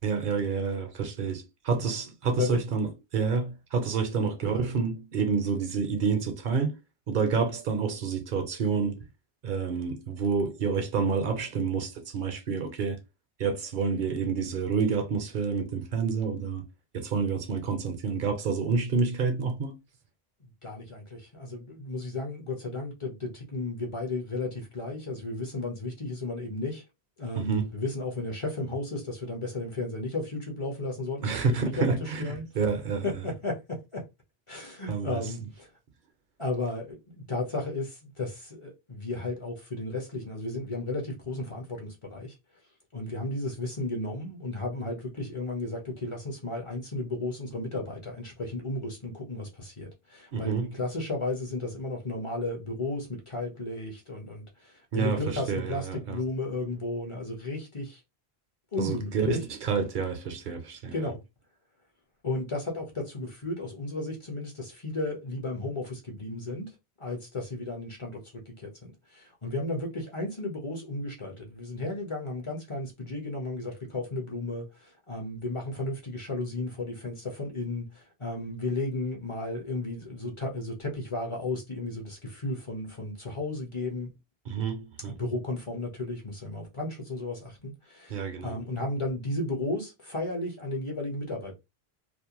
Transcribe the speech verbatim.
Ja, ja, ja, ja, verstehe ich. Hat es hat es euch dann ja, hat es euch dann auch geholfen, eben so diese Ideen zu teilen? Oder gab es dann auch so Situationen, ähm, wo ihr euch dann mal abstimmen musstet, zum Beispiel: „Okay, jetzt wollen wir eben diese ruhige Atmosphäre mit dem Fernseher oder jetzt wollen wir uns mal konzentrieren.“ Gab's da so Unstimmigkeiten auch mal? Gar nicht eigentlich. Also, muss ich sagen, Gott sei Dank, da da ticken wir beide relativ gleich. Also, wir wissen, wann's wichtig ist und wann eben nicht. Ähm, Mhm. wir wissen auch, wenn der Chef im Haus ist, dass wir dann besser den Fernseher nicht auf YouTube laufen lassen sollten, damit die nicht auf den Tisch kehren. Ja, ja, ja. Ähm, aber Tatsache ist, dass, äh, wir halt auch für den restlichen also, wir sind wir haben 'n relativ großen Verantwortungsbereich und wir haben dieses Wissen genommen und haben halt wirklich irgendwann gesagt: „Okay, lass uns mal einzelne Büros unserer Mitarbeiter entsprechend umrüsten und gucken, was passiert.“ Weil Mhm. klassischerweise sind das immer noch normale Büros mit Kaltlicht und und wenn du Ja, Glück hast, 'ne verstehe, ja, ja, ja. Plastikblume irgendwo, ne, also richtig Also, ge richtig ungemütlich. kalt, ja, ich verstehe, verstehe, ja. Genau. Und das hat auch dazu geführt, aus unserer Sicht zumindest, dass viele lieber im Homeoffice geblieben sind, als dass sie wieder an den Standort zurückgekehrt sind. Und wir haben dann wirklich einzelne Büros umgestaltet. Wir sind hergegangen, haben 'n ganz kleines Budget genommen, haben gesagt: „Wir kaufen 'ne Blume, ähm, wir machen vernünftige Jalousien vor die Fenster von innen, ähm, wir legen mal irgendwie s so Ta so Teppichware aus, die irgendwie so das Gefühl von von zu Hause geben.“ Mhm, ja. Bürokonform natürlich, musst ja immer auf Brandschutz und so was achten. Ja, genau. Ähm, und haben dann diese Büros feierlich an den jeweiligen Mitarbeit